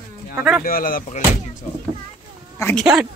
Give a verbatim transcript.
पकड़ो वाला था, पकड़ लिया तीन सौ।